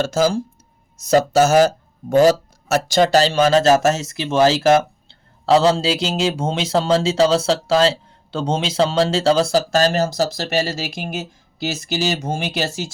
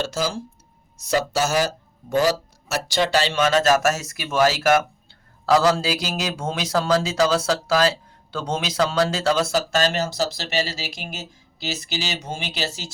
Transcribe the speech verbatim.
प्रथम सप्ताह बहुत अच्छा टाइम माना जाता है इसकी बुआई का। अब हम देखेंगे भूमि संबंधित आवश्यकताएं। तो भूमि संबंधित आवश्यकताएं में हम सबसे पहले देखेंगे कि इसके लिए भूमि कैसी